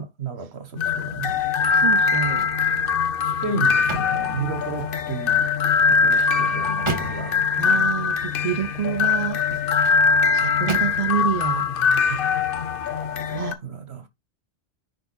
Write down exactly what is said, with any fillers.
長く遊ぶそうだね。スペインの見どころっていうところがある。見どころはサグラダ・ファミリア。サグラダ